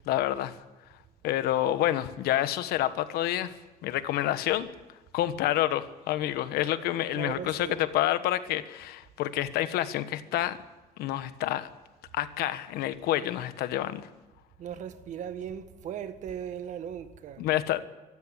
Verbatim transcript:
la verdad. Pero bueno, ya eso será para otro día. Mi recomendación, comprar oro, amigo. Es lo que me- el mejor consejo que te puedo dar para que, porque esta inflación que está, nos está acá, en el cuello, nos está llevando. Nos respira bien fuerte en la nuca. Me está,